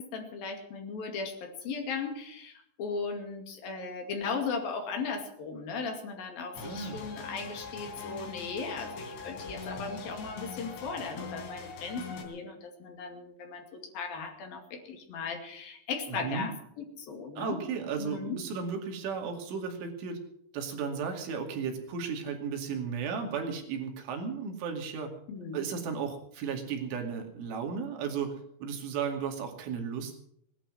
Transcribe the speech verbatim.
ist dann vielleicht mal nur der Spaziergang. Und, äh, genauso aber auch andersrum, ne, dass man dann auch sich schon eingesteht, so: „Ne, also ich könnte jetzt aber mich auch mal 'n bisschen fordern und an meine Grenzen gehen.“ Und dass man dann, wenn man so Tage hat, dann auch wirklich mal extra Gas Mhm. gibt so, Ah, ne? okay, also bist du Mhm. dann wirklich da auch so reflektiert, dass du dann sagst: „Ja, okay, jetzt pushe ich halt 'n bisschen mehr, weil ich eben kann und weil ich ja“ ist Mhm. das dann auch vielleicht gegen deine Laune? Also, würdest du sagen, du hast auch keine Lust?